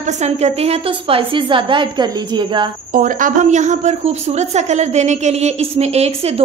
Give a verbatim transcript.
पसंद करते हैं तो स्पाइसेस ज्यादा ऐड कर लीजिएगा। और अब हम यहाँ पर खूबसूरत सा कलर देने के लिए इसमें एक से दो